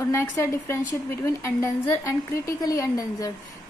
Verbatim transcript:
और नेक्स्ट है differentiate between endanger and critically endangered.